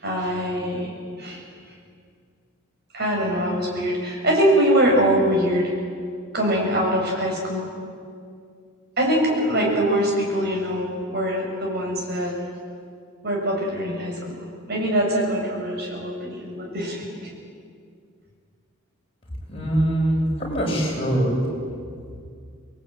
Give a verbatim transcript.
I I don't know. I was weird. I think we were all weird coming out of high school. I think like the worst people you know were the ones that were popular in high school. Maybe that's a controversial opinion. What do you think? Mm, I'm not sure.